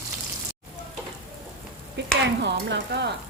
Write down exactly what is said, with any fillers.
พริกแกงหอมเราก็